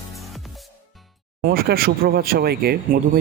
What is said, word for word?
নমস্কার, সুপ্রভাত সবাইকে। মধুমিতা